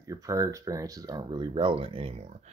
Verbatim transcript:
your prior experiences aren't really relevant anymore.